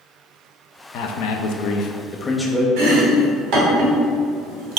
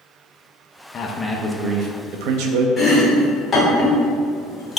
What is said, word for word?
Half mad with grief, the prince rode